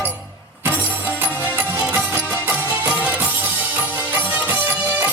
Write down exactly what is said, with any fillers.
(no speech)